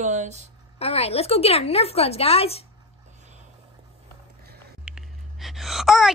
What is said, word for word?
Guys. Alright, let's go get our Nerf guns, guys. Alright.